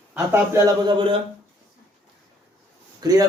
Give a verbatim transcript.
आता आपल्याला बघा बरं, क्रिया